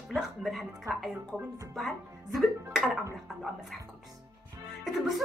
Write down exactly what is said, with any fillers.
فلخ مدحنتك أيركوبن زبال زبل قال أملاك الله أما صح قدس